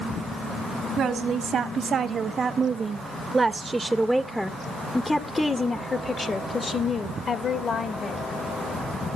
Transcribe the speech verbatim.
Rosalie sat beside her without moving, lest she should awake her, and kept gazing at her picture till she knew every line of it.